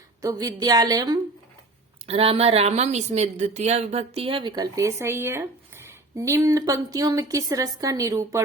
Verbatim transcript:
तो विद्यालयम रामा रामम, इसमें द्वितीय विभक्ति है, विकल्प ए सही है। निम्न पंक्तियों में किस रस का निरूपण